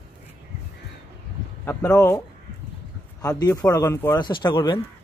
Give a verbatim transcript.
আপনারাও হাত দিয়ে পরাগায়ন করার চেষ্টা করবেন।